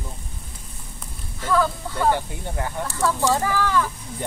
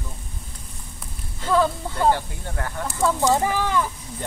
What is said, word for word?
luôn. Hôm, hôm, hôm bữa đó